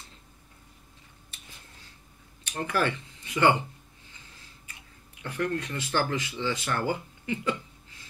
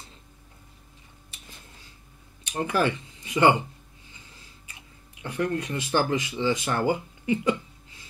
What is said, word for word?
Okay, so I think we can establish that they're sour.